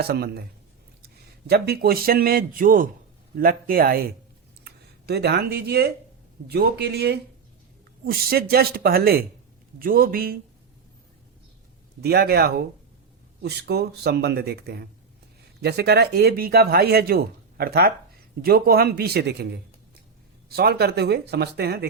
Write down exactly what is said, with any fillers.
संबंध है। जब भी क्वेश्चन में जो लग के आए तो ध्यान दीजिए, जो के लिए उससे जस्ट पहले जो भी दिया गया हो उसको संबंध देखते हैं। जैसे कह रहा ए बी का भाई है जो, अर्थात जो को हम बी से देखेंगे। सॉल्व करते हुए समझते हैं।